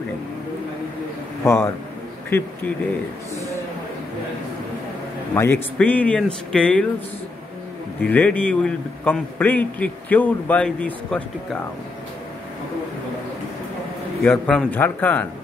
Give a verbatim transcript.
for fifty days. My experience tells the lady will be completely cured by this causticum. You are from Jharkhand.